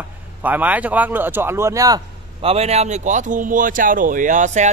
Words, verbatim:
thoải mái cho các bác lựa chọn luôn nhá. Và bên em thì có thu mua trao đổi uh, xe